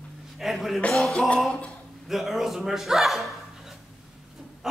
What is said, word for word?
And with a roll call, the Earls of Mercer.